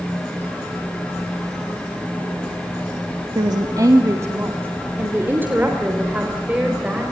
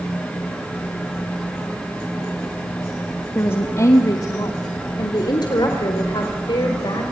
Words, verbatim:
There was an angry taunt, and the interrupter with outstairs back